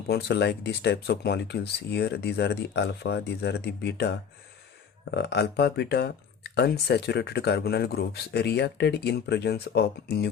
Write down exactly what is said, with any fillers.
compounds like these types of molecules here. These are the alpha, these are the beta. Uh, alpha beta unsaturated carbonyl groups reacted in presence of nucleic